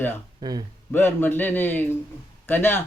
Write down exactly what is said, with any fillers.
बर म्हणले नाही कन्या